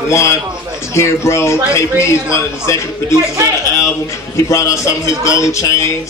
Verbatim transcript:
One here, bro. K P is one of the executive producers of the album. He brought out some of his gold chains.